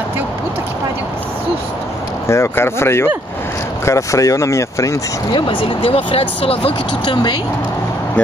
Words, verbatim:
Bateu, puta que pariu, que susto. É, o cara Mano, freou. O cara freou na minha frente. Meu, mas ele deu uma freada de solavanco e tu também?